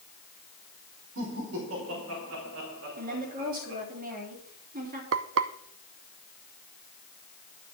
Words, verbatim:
And then the girls grew up and married and found